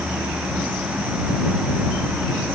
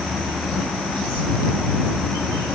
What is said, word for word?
(no speech)